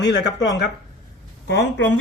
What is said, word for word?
นี่แหละครับกล้องครับของกรม